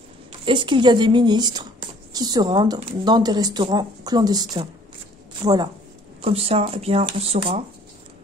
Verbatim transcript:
Est-ce qu'il y a des ministres qui se rendent dans des restaurants clandestins? Voilà. Comme ça, eh bien, on saura.